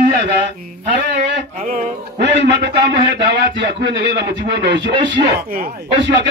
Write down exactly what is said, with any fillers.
yaga haro haro uri maduka muhe dawa ati akuene getha mutigo no ucio ucio ucio